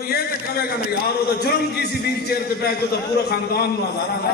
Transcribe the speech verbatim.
ये तो करेगा ना यार, वो तो जुर्म की सी दिन चेयर पे बैठ तो पूरा खानदान